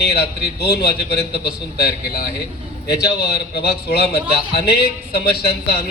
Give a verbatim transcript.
रात्री दोन वाजेपर्यंत बसून तयार केला आहे. याच्यावर प्रभाग सोळा मधल्या अनेक समस्यांचा